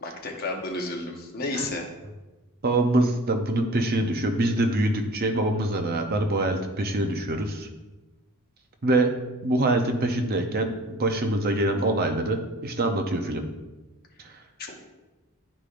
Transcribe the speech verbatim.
Bak tekrardan üzüldüm. Neyse. Babamız da bunun peşine düşüyor. Biz de büyüdükçe babamızla beraber bu hayatın peşine düşüyoruz. Ve bu hayatın peşindeyken başımıza gelen olayları işte anlatıyor film. Çok